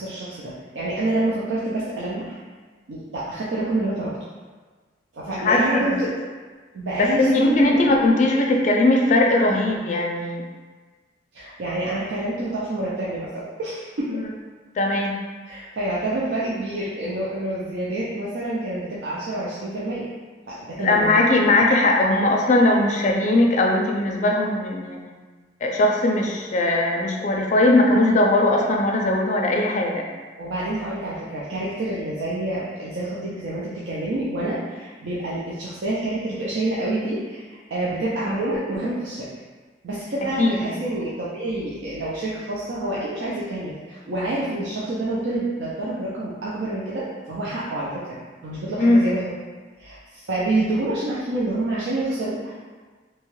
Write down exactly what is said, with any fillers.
الشخص ده، يعني أنا لمّا فكّرت بس ألمّح ي لأ، أخدت الرقم اللي أنت قُلته، ف فلقيت إن أنا عارفة كنت بقى بس لي يمكن أنتِ ما سنين كنتيش بتتكلمي في فرق رهيب يعني. يعني أنا كلّمته في ضعف مرتبي مثلًا. إمم، تمام. فيعتبر فرق كبير، إنه إنه الزيادات مثلًا كانت بتبقى عشرة وعشرين في المِيّة فده لأ، كان معاكِ معاكِ حق، هُم أصلًا لو مش شاريينِك أو أنتِ بالنسبة لهم م يعني شخص مش مش qualified ما كانوش دَوّروا أصلًا ولا زوّدوا ولا أي حاجة. وبعدين هاقول لِك على فكرة الcharacter اللي زي اللي زي خطيبتي زي ما أنتِ بتتكلمي، وأنا بيبقى ال الشخصية الcharacter اللي بتبقى شايلة أوي دي آآ، بتبقى عمومًا مهمة في الشركة، بس بتبقى يعني أكيد. تحسّي إن طبيعي لو شركة خاصة هو أكيد مش عايز يكلّف، وعارف إن الشخص ده لو طلب طلب رقم أكبر من كده، فهو حقّه على فكرة، هو مش بيطلب حاجة إمم. زيادة خالص، فبيدّوه له عشان عارفين إن هُم عشان يخسروا